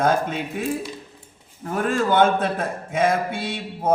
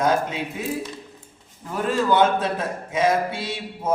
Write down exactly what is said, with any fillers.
chocolate ஒரு வாழ்த்தட்டை happy